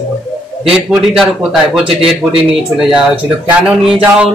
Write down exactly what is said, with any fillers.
Dead বডিটার কোথায়? বলছে dead body নিয়ে চলে যাওয়া হয়েছিল। কেন নিয়ে যাওয়া